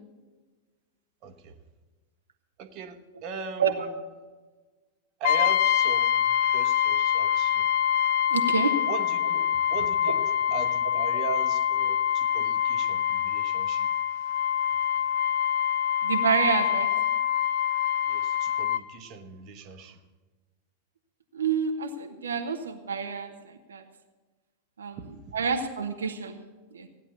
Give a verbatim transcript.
Okay. Okay. Um, I have some questions to ask you. Okay. What do you think? What do you think are the barriers or to communication in relationship? The barriers, right? Yes, to communication in relationship. Mm, also, there are lots of barriers like that. Um, barriers to communication. Yeah.